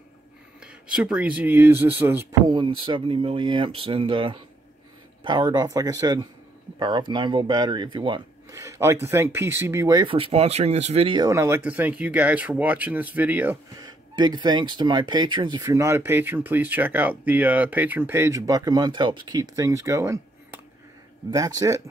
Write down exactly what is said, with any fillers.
Super easy to use. This is pulling seventy milliamps and uh, powered off, like I said, power off a nine volt battery if you want. I'd like to thank PCBWay for sponsoring this video, and I'd like to thank you guys for watching this video. Big thanks to my patrons. If you're not a patron, please check out the uh, patron page. A buck a month helps keep things going. That's it.